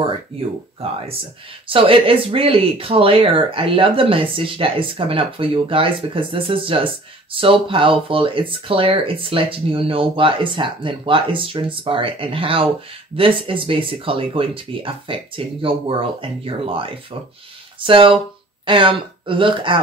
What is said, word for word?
for you guys. So it is really clear. I love the message that is coming up for you guys, because this is just so powerful. It's clear. It's letting you know what is happening, what is transpiring, and how this is basically going to be affecting your world and your life. So um, look out.